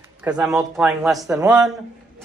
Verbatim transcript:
because I'm multiplying less than one.